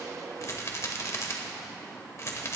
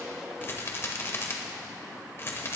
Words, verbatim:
(no speech)